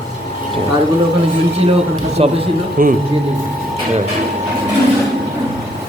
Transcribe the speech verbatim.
তারগুলো ওখানে ঝুলছিল, ওখানে সব ছিল। হুম